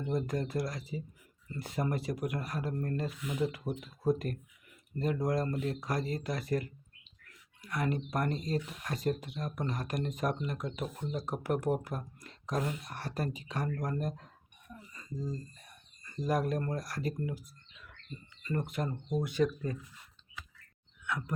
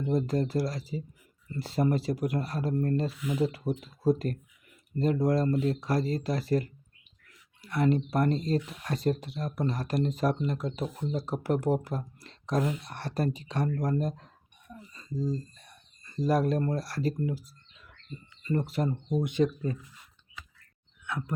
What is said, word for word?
जळजळ समस्येपासून आराम मिळण्यास मदत होत होते. जर डोळ्यामध्ये खाज येत असेल आणि पाणी येत असेल तर आपण हाताने साफ न करता ओला कपडा वापरा, कारण हातांची घाण वाढण्या लागल्यामुळे अधिक नुकसान होऊ शकते. आपण